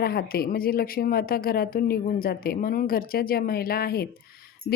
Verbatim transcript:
राहते, म्हणजे लक्ष्मी माता घरातून निघून जाते. म्हणून घरच्या ज्या महिला आहेत